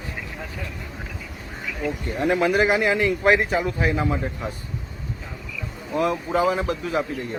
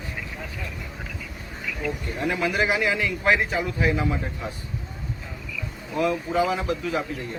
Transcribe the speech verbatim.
Okay, અને મનરેગાની આની inquiry ચાલુ થાય એના માટે ખાસ પુરાવાને બધું જ આપી દઈએ.